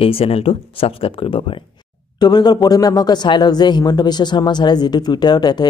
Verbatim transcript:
এই চেনেলটো সাবস্ক্ৰাইব কৰিব পাৰে। তো আপোনালোকৰ প্ৰথমে আপোনালোকে চাই লওক যে হিমন্ত বিশ্ব শৰ্মা ছাৰে যেটো টুইটাৰত এটা